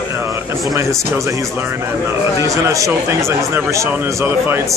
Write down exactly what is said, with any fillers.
uh, implement his skills that he's learned, and uh, I think he's going to show things that he's never shown in his other fights.